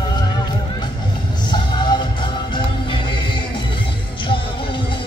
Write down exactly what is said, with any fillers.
(no speech)